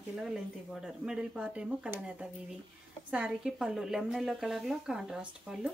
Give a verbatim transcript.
Kilo lengthy border, middle part ఏమో కలనేత weaving. శారీకి పళ్ళు లెమన్ ఎల్లో కలర్లో కాంట్రాస్ట్ పళ్ళు,